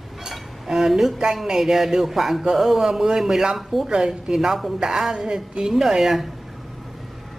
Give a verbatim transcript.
À, nước canh này được khoảng cỡ mười mười lăm phút rồi thì nó cũng đã chín rồi nè.